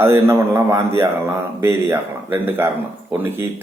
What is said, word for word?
அது என்ன பண்ணலாம், வாந்தி ஆகலாம், பேதி ஆகலாம். ரெண்டு காரணம். ஒன்று ஹீட்,